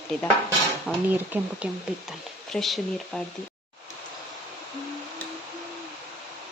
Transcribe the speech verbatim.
ಇಟ್ಟಿದ್ದ ನೀರು ಕೆಂಪು ಕೆಂಪು ಇತ್ತಲ್ಲಿ ಫ್ರೆಶ್ ನೀರು ಪಾಡ್ದು